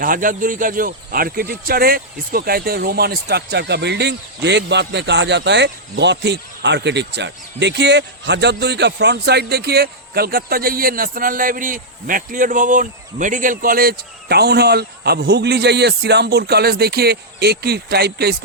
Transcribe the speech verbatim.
हाजारदुर्ग का जो आर्किटेक्चर है इसको कहते हैं रोमन स्ट्रक्चर का बिल्डिंग, जो एक बात में कहा जाता है गॉथिक आर्किटेक्चर। देखिए हाजारदुर्ग का फ्रंट साइड देखिए, कलकत्ता जाइए नेशनल लाइब्रेरी, मैक्लियड भवन, मेडिकल कॉलेज, टाउन हॉल। अब हुगली जाइए श्रीरामपुर कॉलेज देखिए, एक ही टाइप का